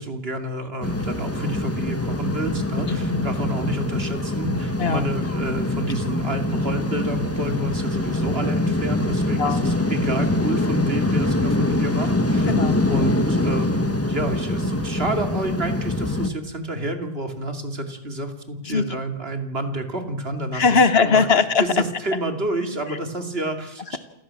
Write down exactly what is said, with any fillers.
so gerne, ähm, dann auch für die Familie kochen willst, ne? Darf man auch nicht unterschätzen. Ich Ja. meine, äh, von diesen alten Rollenbildern wollen wir uns ja sowieso alle entfernen, deswegen ist Ja. es egal cool, von wem wir das in der Familie Genau. machen. Und ähm, ja, ich, es ist schade eigentlich, dass du es jetzt hinterhergeworfen hast, sonst hätte ich gesagt, such dir dein einen Mann, der kochen kann, dann hast du das Thema, ist das Thema durch, aber das hast du ja